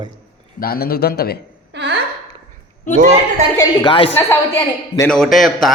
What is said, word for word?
దాన్ని ఎందుకు దంతవే గాయ్స్ నేను ఒకటే చెప్తా